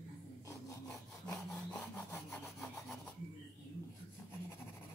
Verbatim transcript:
(no speech)